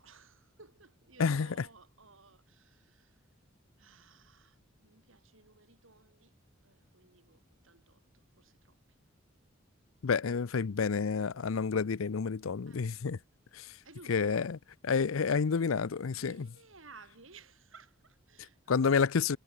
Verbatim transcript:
Io ho ho non piacciono i numeri tondi, ehm, quindi boh, ottantotto, forse troppi. Beh, eh, fai bene a non gradire i numeri tondi, Eh, è giusto? che hai, hai indovinato, eh, sì. Che bravi! Quando me l'ha chiesto